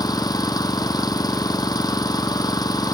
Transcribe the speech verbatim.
(no speech)